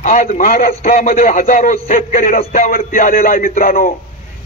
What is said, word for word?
आज महाराष्ट्रामध्ये हजारो शेतकरी रस्त्यावरती आलेला आहे मित्रांनो.